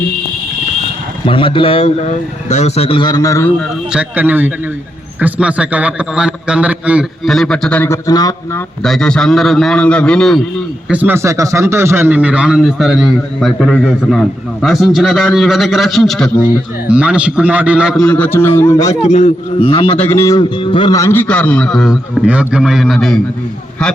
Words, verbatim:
మన మధ్యలో దైవ సేవకులు గారు ఉన్నారు. చక్కని క్రిస్మస్ యొక్క వర్తమానానికి అందరికీ తెలియపరచడానికి వచ్చినాం. దయచేసి అందరూ మౌనంగా విని క్రిస్మస్ యొక్క సంతోషాన్ని మీరు ఆనందిస్తారని మరి తెలియజేస్తున్నాం. రక్షించిన దానిని వెదకి రక్షించుటకు మనిషి కుమారుడి లోకములకు వచ్చిన వాక్యము నమ్మదగిన పూర్ణ అంగీకారములకు యోగ్యమై ఉన్నది.